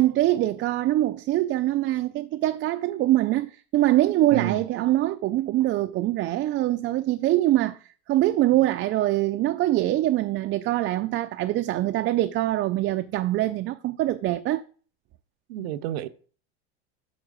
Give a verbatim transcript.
trang trí decor nó một xíu cho nó mang cái cái cá, cá tính của mình á. Nhưng mà nếu như mua lại Ừm. thì ông nói cũng cũng được, cũng rẻ hơn so với chi phí, nhưng mà không biết mình mua lại rồi nó có dễ cho mình decor lại hông ta? Tại vì tôi sợ người ta đã decor rồi mà giờ mình chồng lên thì nó không có được đẹp á. Thì tôi nghĩ